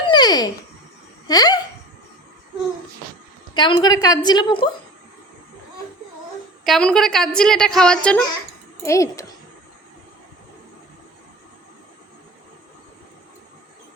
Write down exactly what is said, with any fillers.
হ্যাঁ কেমন করে কাঁদছিল পুকু কেমন করে কাঁদছিল এটা খাওয়ার জন্য এই তো